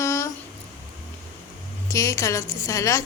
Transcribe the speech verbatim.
Okey, kalau tersalah